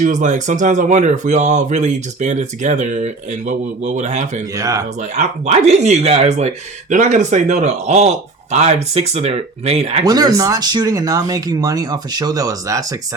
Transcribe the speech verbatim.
She was like, sometimes I wonder if we all really just banded together and what would what would have happened. Yeah. But I was like, I, why didn't you guys? Like, they're not going to say no to all five, six of their main actors. When they're not shooting and not making money off a show that was that successful.